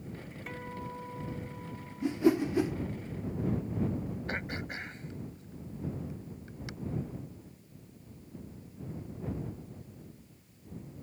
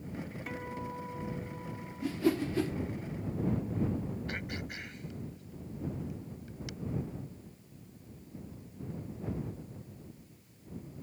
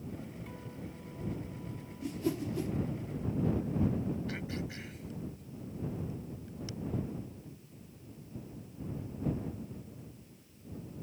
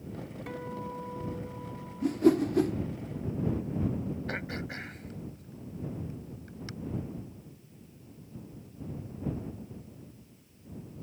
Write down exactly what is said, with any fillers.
(no speech)